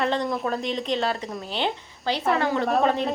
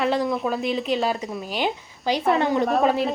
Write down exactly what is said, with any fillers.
நல்லதுங்க குழந்தைகளுக்கு எல்லாத்துக்குமே. வயசானவங்களுக்கு குழந்தைகளுக்கு